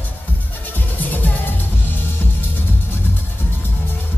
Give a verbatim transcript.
(no speech)